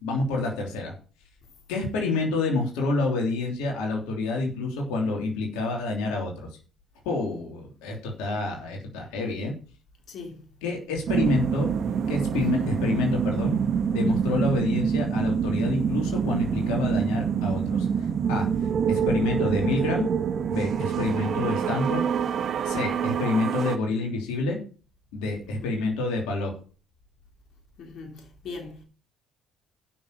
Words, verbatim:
Vamos por la tercera. ¿Qué experimento demostró la obediencia a la autoridad incluso cuando implicaba dañar a otros? Oh, esto está, esto está heavy, ¿eh? Sí. ¿Qué experimento, qué experimento, experimento, perdón, demostró la obediencia a la autoridad incluso cuando implicaba dañar a otros? A. Experimento de Milgram. B. Experimento de Stanford. C. Experimento de gorila invisible. D. Experimento de Pavlov. Uh-huh. Bien.